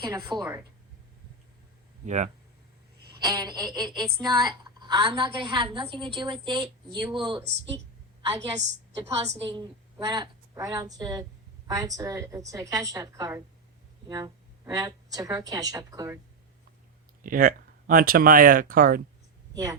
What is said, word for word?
can afford. Yeah. And it, it, it's not, I'm not going to have nothing to do with it. You will speak, I guess, depositing right up, right onto, right onto the, to the Cash App card, you know, right out to her Cash App card. Yeah, onto my uh, card. Yeah.